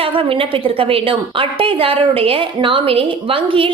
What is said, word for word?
விண்ணப்பித்திருக்க வேண்டும். அட்டைதாரருடைய நாமினி வங்கியில்